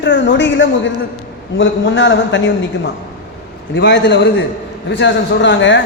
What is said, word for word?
நொடியில் உங்களுக்கு உங்களுக்கு முன்னால் வந்து தண்ணி வந்து நிற்குமா. ரிவாயத்தில் வருது, நபி ஸல்லல்லாஹு அலைஹி வஸல்லம் சொல்கிறாங்க,